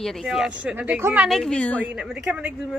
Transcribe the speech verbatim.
Det, det, er også synd, det, det kunne man ikke vide. En, men det kan man ikke vide med